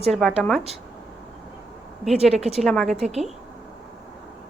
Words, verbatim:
মাছের বাটা মাছ ভেজে রেখেছিলাম আগে থেকেই।